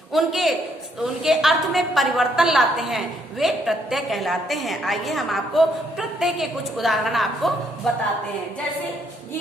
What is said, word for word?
उनके उनके अर्थ में परिवर्तन लाते हैं, वे प्रत्यय कहलाते हैं। आइए हम आपको प्रत्यय के कुछ उदाहरण आपको बताते हैं। जैसे